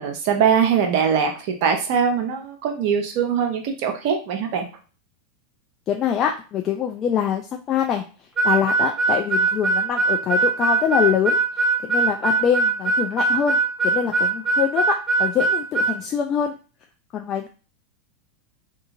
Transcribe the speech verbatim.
Ờ, Sapa hay là Đà Lạt thì tại sao mà nó có nhiều sương hơn những cái chỗ khác vậy hả bạn? Cái này á, về cái vùng như là Sapa này, Đà Lạt á, tại vì thường nó nằm ở cái độ cao rất là lớn, thế nên là ban đêm nó thường lạnh hơn, thế nên là cái hơi nước á, nó dễ ngưng tụ thành sương hơn. Còn ngoài